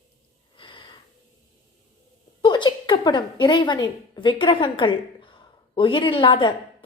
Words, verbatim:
பூஜிக்கப்படும் இறைவனின் விக்கிரகங்கள் உயிரில்லாத